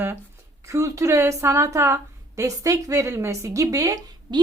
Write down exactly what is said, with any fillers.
kültüre, sanata destek verilmesi gibi bir